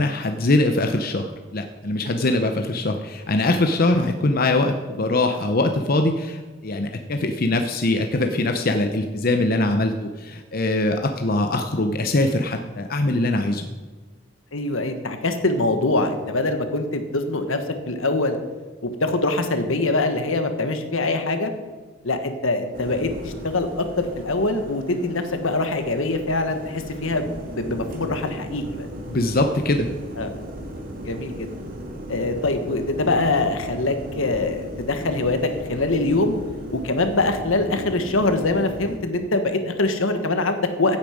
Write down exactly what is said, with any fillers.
هتزنق في اخر الشهر، لا انا مش هتزنق بقى في اخر الشهر، انا اخر الشهر هيكون معايا وقت براح او وقت فاضي يعني اكافئ فيه نفسي، اكافئ فيه نفسي على الالتزام اللي انا عملته، آه، اطلع اخرج اسافر حتى اعمل اللي انا عايزه. أيوه، أنت عكست الموضوع، أنت بدل ما كنت بتزنق نفسك في الأول وبتاخد راحة سلبية بقى اللي هي ما بتعملش فيها أي حاجة، لأ أنت أنت بقيت تشتغل أكتر في الأول وتدّي لنفسك بقى راحة إيجابية فعلًا تحس فيها ب بمفهوم الراحة الحقيقي بقى. بالظبط كده. آه، جميل جدًا. آآ طيب وده ده بقى خلّاك آه، تدخّل هواياتك خلال اليوم، وكمان بقى خلال آخر الشهر زي ما أنا فهمت إن أنت بقيت آخر الشهر كمان عندك وقت